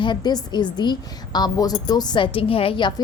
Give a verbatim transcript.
है। This is the आप बोल सकते हो सेटिंग है या फिर